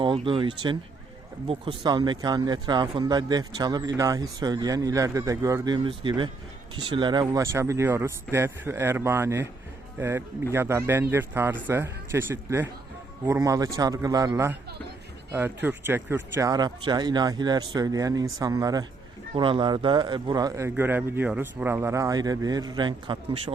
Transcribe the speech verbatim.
olduğu için bu kutsal mekanın etrafında def çalıp ilahi söyleyen, ileride de gördüğümüz gibi kişilere ulaşabiliyoruz. Def, erbani e, ya da bendir tarzı çeşitli vurmalı çalgılarla e, Türkçe, Kürtçe, Arapça ilahiler söyleyen insanları buralarda e, bura, e, görebiliyoruz. Buralara ayrı bir renk katmış